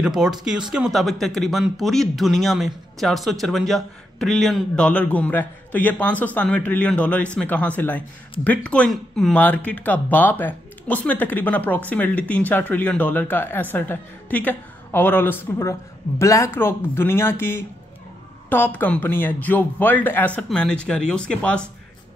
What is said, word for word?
Reports की, उसके मुताबिक तकरीबन पूरी दुनिया में चार सौ चरवंजा ट्रिलियन डॉलर घूम रहा है। तो ये पाँच सौ सतानवे ट्रिलियन डॉलर इसमें कहाँ से लाएं? बिटकॉइन मार्केट का बाप है, उसमें तकरीबन अप्रॉक्सीमेटली तीन चार ट्रिलियन डॉलर का एसेट है, ठीक है। ओवरऑल उसके पूरा ब्लैक रॉक दुनिया की टॉप कंपनी है जो वर्ल्ड एसेट मैनेज कर रही है, उसके पास